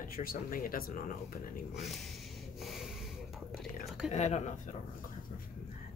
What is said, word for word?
or something, it doesn't want to open anymore. Poor buddy. Yeah. Look at that. I don't know if it'll recover from that.